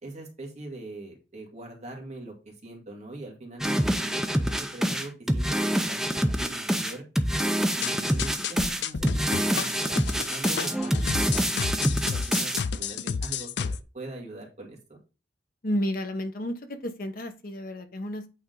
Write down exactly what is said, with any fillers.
esa especie de de guardarme lo que siento, ¿no? Y al final ¿Algo que pueda ayudar con esto? Mira, lamento mucho que te sientas así, de verdad que es una